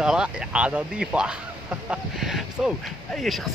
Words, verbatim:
رائعة نظيفة. سو أي شخص